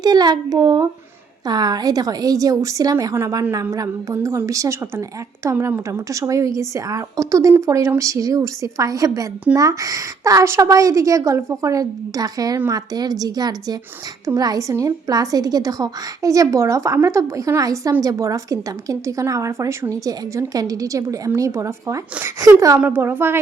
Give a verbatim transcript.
দিতে লাগবো। আর এই দেখো এই যে উঠছিলাম এখন আবার নামলাম। বন্ধুগণ বিশ্বাস করতে না, এক তো আমরা মোটামুটি সবাই হয়ে গেছি, আর অতদিন পরে এরকম সিঁড়ি উঠছি, পায়ে বেদনা। আর সবাই এদিকে গল্প করে ডাকের মাতের জিগার যে তোমরা আইসো নি। প্লাস এইদিকে দেখো এই যে বরফ, আমরা তো এখানে আইসলাম যে বরফ কিনতাম, কিন্তু এখানে আওয়ার পরে শুনি যে একজন ক্যান্ডিডেটে বলে এমনিই বরফ খাওয়ায়, তো আমরা বরফ